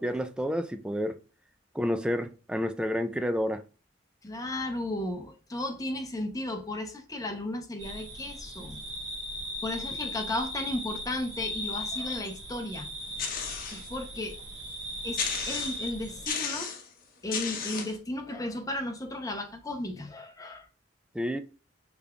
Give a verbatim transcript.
verlas todas y poder conocer a nuestra gran creadora. Claro, todo tiene sentido. Por eso es que la luna sería de queso. Por eso es que el cacao es tan importante y lo ha sido en la historia. Porque es el, el destino, el, el destino que pensó para nosotros la vaca cósmica. Sí,